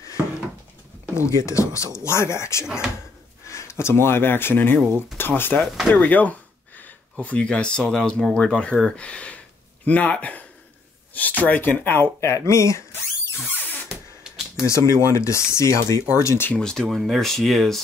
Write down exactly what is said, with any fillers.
we'll get this one. So live action. Got some live action in here. We'll toss that. There we go. Hopefully you guys saw that. I was more worried about her not striking out at me. And then somebody wanted to see how the Argentine was doing. There she is.